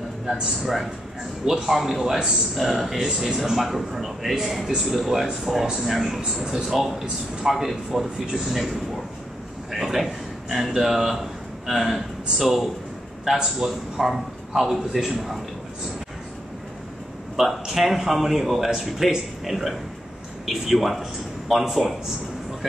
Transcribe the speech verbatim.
That's correct. What Harmony O S uh, is is a microkernel-based distributed O S for scenarios. So it's all it's targeted for the future connected world. Okay. Okay. And uh, uh, so that's what Harm how we position Harmony O S. But can Harmony O S replace Android if you wanted to on phones?